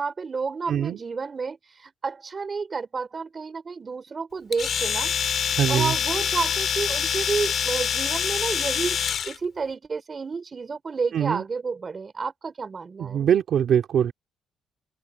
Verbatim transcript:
वहाँ पे लोग ना अपने हुँ। जीवन में अच्छा नहीं कर पाते और कहीं न कहीं दूसरों को देख के ना हाँ अ, जी। वो चाहते हैं कि उनके भी अ, जीवन में ना यही इसी तरीके से इन्हीं चीज़ों को हुँ, लेके हुँ। आगे वो बढ़ें। आपका क्या मानना है? बिल्कुल, बिल्कुल।